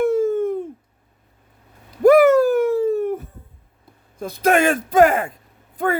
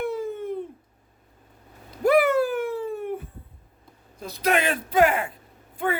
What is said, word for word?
Woo! Woo! So Sting is back! Three